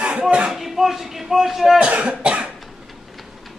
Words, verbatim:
Keep pushing, keep pushing, keep pushing!